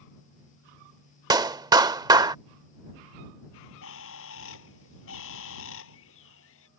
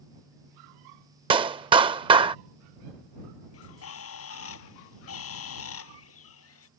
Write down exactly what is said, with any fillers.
(no speech)